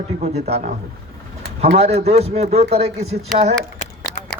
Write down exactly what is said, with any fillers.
को जिताना हो। हमारे देश में दो तरह की शिक्षा है,